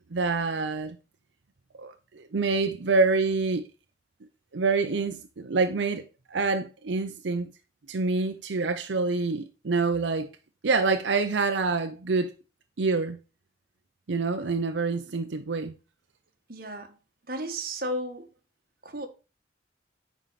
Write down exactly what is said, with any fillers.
that made very very ins- like made an instinct to me to actually know, like, yeah, like I had a good ear, you know, in a very instinctive way. Yeah, that is so cool.